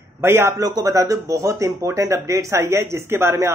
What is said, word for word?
भाई आप लोग को बता दूं बहुत इंपॉर्टेंट अपडेट्स आई है जिसके बारे में